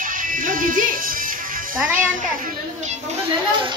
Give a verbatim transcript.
दीदी गाना यान का